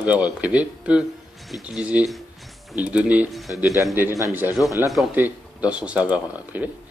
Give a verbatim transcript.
Le serveur privé peut utiliser les données de la dernière mise à jour, l'implanter dans son serveur privé